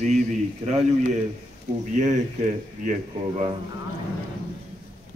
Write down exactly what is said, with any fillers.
živi, kraljuje u vijeke vjekova.